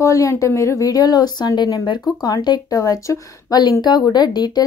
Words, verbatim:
అంటే మీరు వీడియోలో వస్తుండే నెంబర్కు కాంటాక్ట్ అవ్వచ్చు. వాళ్ళు ఇంకా కూడా డీటెయిల్స్